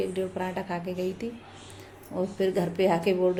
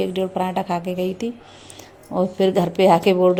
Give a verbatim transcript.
एक डेढ़ पराठा खा के गई थी और फिर घर पे आके बोल